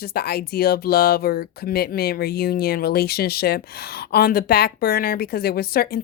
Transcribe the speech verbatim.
just the idea of love or commitment, reunion, relationship on the back burner because there were certain